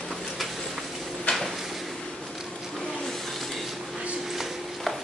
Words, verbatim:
(no speech)